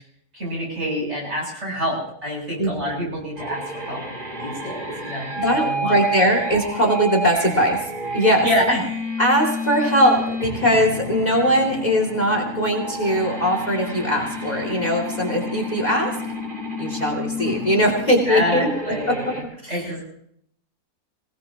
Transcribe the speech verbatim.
communicate and ask for help. I think a lot of people need to ask for help these days, you know, That no one right there is probably the best advice. Yes. Yeah. Ask for help because no one is not going to offer it if you ask for it. You know, if some if, if you ask, you shall receive. You know what I mean? Exactly. Ex